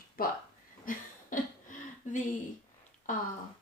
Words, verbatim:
But the uh,